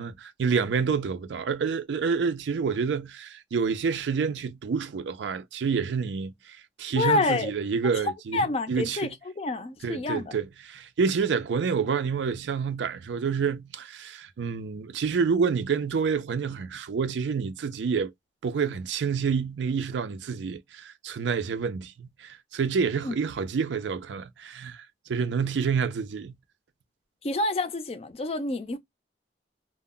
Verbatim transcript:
你两边都得不到。而而而而，其实我觉得有一些时间去独处的话，其实也是你提升自己的一个充电嘛，给自己充电啊，是一样的。对对对，因为其实在国内，我不知道你有没有相同感受，就是，嗯，其实如果你跟周围的环境很熟，其实你自己也不会很清晰那个意识到你自己存在一些问题，所以这也是一个好机会，在我看来，就是能提升一下自己。提升一下自己嘛，就是你你